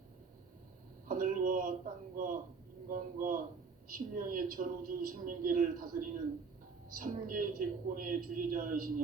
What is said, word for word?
하늘과 땅과 인간과 신명의 전 우주 생명계를 다스리는 삼 개 객본의 주재자이시니